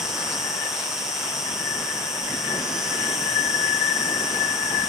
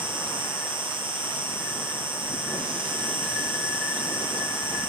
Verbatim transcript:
(no speech)